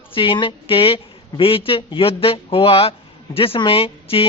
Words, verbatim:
चीन के बीच युद्ध हुआ, जिसमें चीन